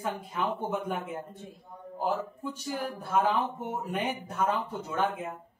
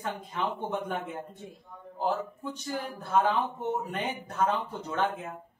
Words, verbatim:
संख्याओं को बदला गया और कुछ धाराओं को नए धाराओं को जोड़ा गया।